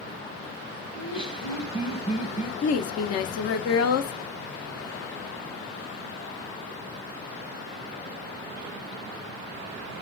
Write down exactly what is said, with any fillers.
Please be nice to her, girls.